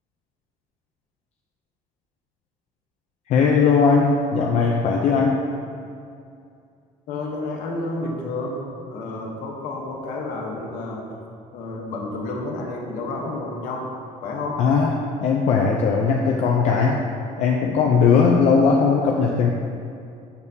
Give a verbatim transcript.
Hello anh, dạo này khỏe chứ anh? Ờ, Dạo này anh ờ, bình thường. Ờ, có con con cái vào nên là ờ, bận tùm lum hết. Anh em thì lâu lâu mới ngồi gặp nhau. Khỏe không? À, em khỏe, trời ơi, nhắc tới con cái. Em cũng có một đứa, lâu quá không có cập nhật tình